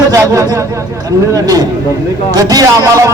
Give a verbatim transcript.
जागृती कधी आम्हाला